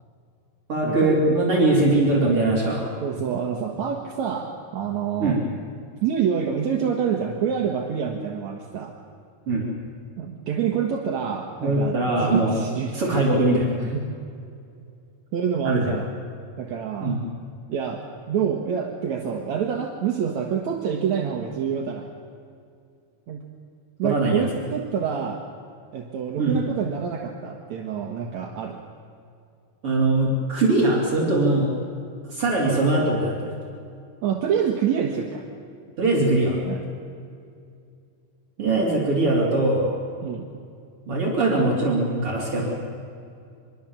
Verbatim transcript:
パーク、何優先的に取るかみたいな話か。そうそう、あのさ、パークさ、あのー、うん、強い弱いがめちゃめちゃ分かるじゃん。これあればクリアみたいなのもあるしさ。うん。逆にこれ取ったら、これ取ったら、もう、即敗北みたいな。そういうのもあるじゃん。だから、うん、いや、どういや、てかそう、あれだな。むしろさ、これ取っちゃいけないの方が重要だな。取らないやつ。取ったら、えっと、ろくなことにならなかったっていうの、なんかある。あの、クリア、それとも、さらにその後だったあ、とりあえずクリアにしようか。とりあえずクリア。とりあえずクリアだと、うん、まあよくあるのはもちろんガラスキャノン。